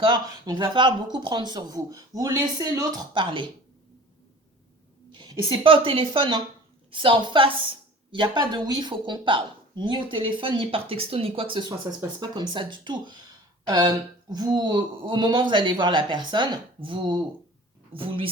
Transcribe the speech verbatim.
D'accord? Donc, il va falloir beaucoup prendre sur vous. Vous laissez l'autre parler. Et c'est pas au téléphone, hein. C'est en face. Il n'y a pas de oui, il faut qu'on parle. Ni au téléphone, ni par texto, ni quoi que ce soit. Ça ne se passe pas comme ça du tout. Euh, vous, au moment où vous allez voir la personne, vous, vous lui